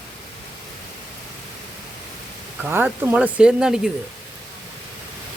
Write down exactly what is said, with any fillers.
காற்று மழை சேர்ந்து அடிக்குது.